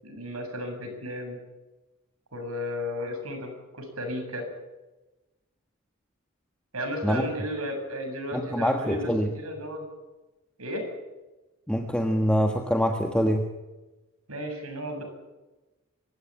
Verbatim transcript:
مثلا فيتنام، كور... اسمه ده كوستاريكا. يعني انا مثلا ممكن دلوقتي دلوقتي ممكن معاك في دوري ايطاليا. الارجنتين اللي هو ايه. ممكن افكر معاك في ايطاليا. ماشي نهبط.